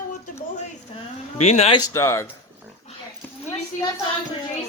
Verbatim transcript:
With the boys. Be nice, dog. Okay. Can you see what's on for Jason?